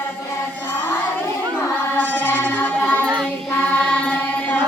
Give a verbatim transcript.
(no speech)